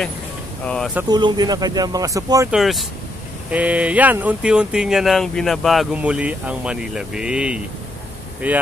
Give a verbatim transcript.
uh, sa tulong din ng kanyang mga supporters, eh yan, unti-unti niya nang binabago muli ang Manila Bay.